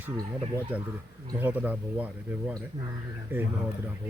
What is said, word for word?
ရှိတယ်နော်တဘောအကြံသေးတယ်မဟုတ်တာဘဝတယ်ဘဝတယ်အေးမဟုတ်တာဘဝ